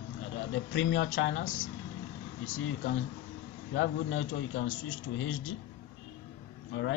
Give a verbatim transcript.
uh, the, the premium channels. You see, you can, if you have good network, you can switch to H D. All right.